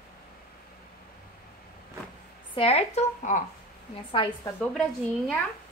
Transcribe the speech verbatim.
Certo? Ó, minha saia está dobradinha.